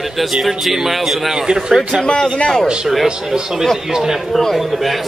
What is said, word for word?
It does thirteen miles an hour. You get a free thirteen miles an hour service, yep. And it's somebody that used to have purple in the back.